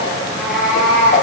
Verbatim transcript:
(no speech)